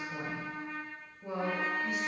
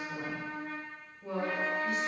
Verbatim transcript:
point. Well, you